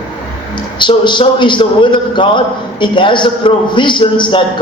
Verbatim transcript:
So, so is the Word of God. It has the provisions that